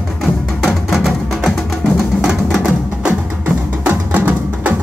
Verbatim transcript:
(no speech)